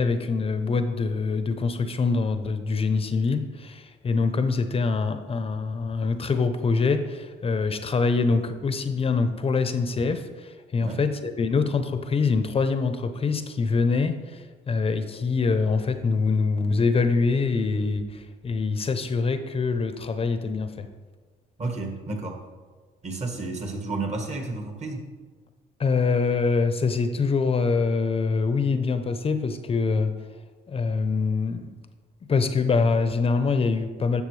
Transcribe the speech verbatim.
avec une boîte de, de construction dans, de, du génie civil. Et donc, comme c'était un, un, un très gros projet, euh, je travaillais donc aussi bien donc, pour la S N C F. Et en fait, il y avait une autre entreprise, une troisième entreprise qui venait euh, et qui euh, en fait nous, nous évaluait et, et s'assurait que le travail était bien fait. Ok, d'accord. Et ça, c'est, ça s'est toujours bien passé avec cette entreprise? Euh, ça s'est toujours euh, oui bien passé parce que euh, parce que bah, généralement il y a eu pas mal